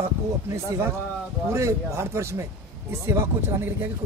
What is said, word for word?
को अपने सेवा पूरे भारतवर्ष में इस सेवा को चलाने के लिए किया।